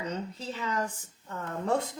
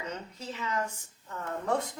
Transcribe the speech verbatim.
He has uh, most of